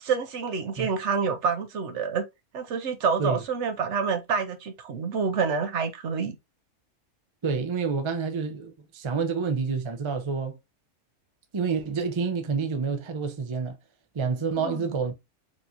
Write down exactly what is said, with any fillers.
身心灵健康有帮助的，像出去走走，顺便把他们带着去徒步，可能还可以。对，因为我刚才就是想问这个问题，就是想知道说，因为你这一听，你肯定就没有太多时间了。两只猫，一只狗，